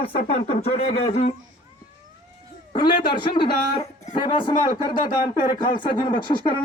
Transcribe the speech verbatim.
ਸਰਪੰਚ ਚੁਣਿਆ ਗਿਆ ਜੀ। ਖੁੱਲੇ ਦਰਸ਼ਨ ਦੀਦਾਰ ਸੇਵਾ ਸੰਭਾਲ ਕਰ ਦਾ ਦਾਨ ਪਿਆਰੇ ਖਾਲਸਾ ਜੀ ਨੂੰ ਬਖਸ਼ਿਸ਼ ਕਰਨ